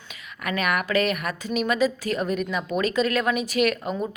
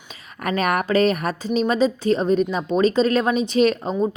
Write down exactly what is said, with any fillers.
અને આપણે હાથની મદદથી આવી રીતના પોળી કરી લેવાની છે. અંગૂઠા